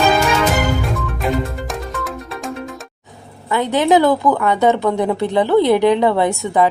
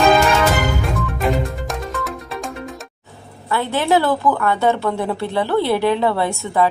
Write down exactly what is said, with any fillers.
ఐదేళ్లలోపు ఆధార్ పొందిన పిల్లలు ఏడేళ్ల వయసు దాటి